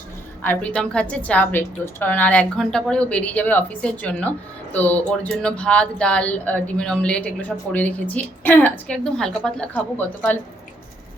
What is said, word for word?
আর প্রীতম খাচ্ছে চা bread toast, কারণ আর এক ঘন্টা পরে ও বেরিয়ে যাবে অফিসের জন্য। তো ওর জন্য ভাত, ডাল, ডিমের অমলেট এগুলো সব করে রেখেছি। আজকে একদম হালকা পাতলা খাবো। গতকাল